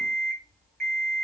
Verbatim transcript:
(no speech)